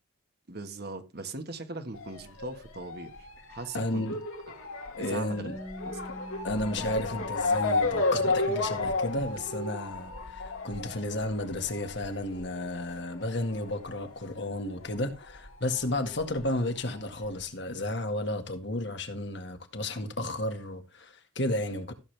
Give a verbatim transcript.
بالظبط، بس انت شكلك ما كنتش بتقف في طوابير، حاسك كنت أنا اذاعه مدرسيه مثلا. انا مش عارف انت ازاي توقعت حاجة شبه كده، بس انا كنت في الإذاعة المدرسية فعلا، آه، بغني وبقرأ قرآن وكده. بس بعد فترة بقى ما بقتش أحضر خالص لا إذاعة ولا طابور، عشان آه، كنت بصحى متأخر وكده يعني.